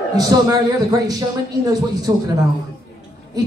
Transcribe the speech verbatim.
You saw him earlier, the Greatest Showman. He knows what he's talking about.